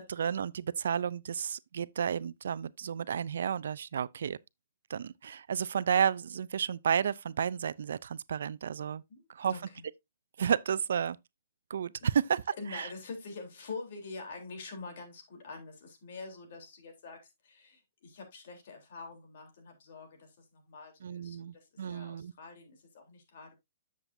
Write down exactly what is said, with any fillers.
drin und die Bezahlung, das geht da eben damit so mit einher und da dachte ich: „Ja, okay, dann“ also, von daher sind wir schon beide von beiden Seiten sehr transparent. Also, Okay. hoffentlich wird das, äh, gut. Na, das hört sich im Vorwege ja eigentlich schon mal ganz gut an. Es ist mehr so, dass du jetzt sagst: „Ich habe schlechte Erfahrungen gemacht und habe Sorge, dass das noch mal so ist.“ Und Mhm, das ist ja mhm. Australien ist jetzt auch nicht grade